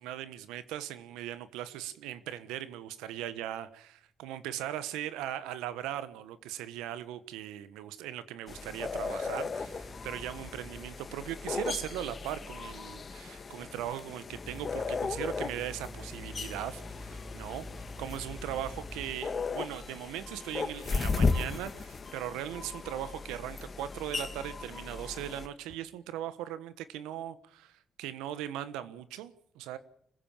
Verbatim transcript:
Una de mis metas en un mediano plazo es emprender y me gustaría ya como empezar a hacer, a, a labrar, ¿no? Lo que sería algo que me gusta, en lo que me gustaría trabajar, pero ya un emprendimiento propio. Quisiera hacerlo a la par con el, con el trabajo con el que tengo porque considero que me da esa posibilidad, ¿no? Como es un trabajo que, bueno, de momento estoy en, el- en la mañana, pero realmente es un trabajo que arranca cuatro de la tarde y termina doce de la noche y es un trabajo realmente que no, que no demanda mucho. O sea,